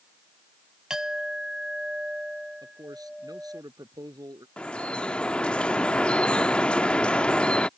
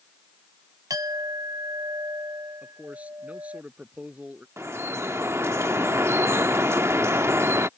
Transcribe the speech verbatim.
Of course, no sort of proposal or